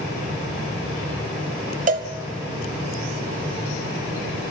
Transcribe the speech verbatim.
(no speech)